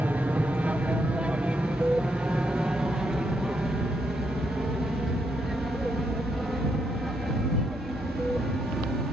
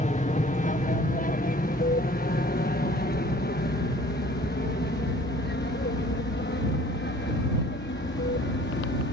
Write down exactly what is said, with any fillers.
(no speech)